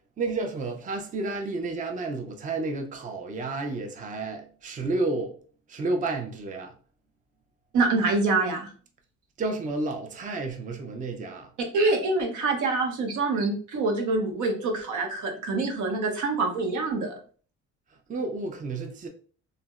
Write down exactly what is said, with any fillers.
那个叫什么 Plus 意大利那家卖鲁菜那个烤鸭也才十六十六半只呀。哪哪一家呀？叫什么老蔡什么什么那家？因为因为他家是专门做这个卤味做烤鸭，肯肯定和那个餐馆不一样的。那我可能是记